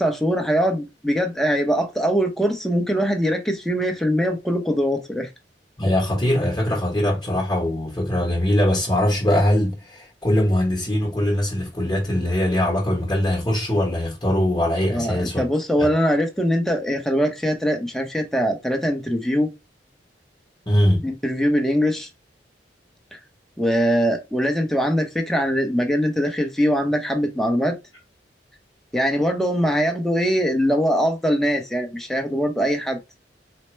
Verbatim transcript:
تسع شهور هيقعد بجد، هيبقى أكتر أول كورس ممكن الواحد يركز فيه مية في المية بكل قدراته يعني. هي خطيرة، هي فكرة خطيرة بصراحة وفكرة جميلة، بس معرفش بقى هل كل المهندسين وكل الناس اللي في كليات اللي هي ليها علاقة بالمجال ده هيخشوا ولا هيختاروا على أي اه أساس انت ولا. بص، هو اللي انا عرفته ان انت إيه، خلي بالك فيها تلات، مش عارف فيها ثلاثة انترفيو. امم. انترفيو بالانجلش و... ولازم تبقى عندك فكرة عن المجال اللي انت داخل فيه وعندك حبة معلومات. يعني برضه هم هياخدوا ايه اللي هو افضل ناس، يعني مش هياخدوا برضه اي حد.